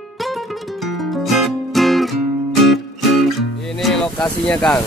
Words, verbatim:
Ini lokasinya, Kang.